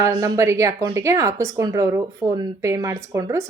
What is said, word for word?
ನಂಬರಿಗೆ ಅಕೌಂಟಿಗೆ ಹಾಕಿಸ್ಕೊಂಡ್ರು ಅವರು, ಫೋನ್ ಪೇ ಮಾಡಿಸ್ಕೊಂಡ್ರು.